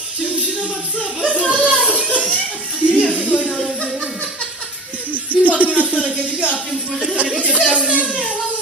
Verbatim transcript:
Cemşine baksana. Biliyor ki böyle olacağını. Bir bakın hastalık edip bir atlaymış.